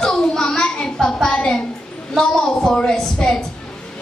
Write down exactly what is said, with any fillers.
So mama and papa them, no more for respect.